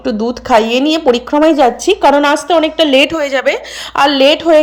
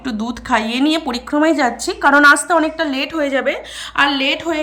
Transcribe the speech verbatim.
একটু দুধ খাইয়ে নিয়ে পরিক্রমায় যাচ্ছি, কারণ আসতে অনেকটা লেট হয়ে যাবে। আর লেট হয়ে